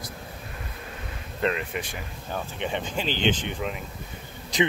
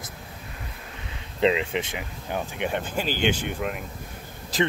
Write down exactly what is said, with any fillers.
Very efficient. I don't think I'd have any issues running two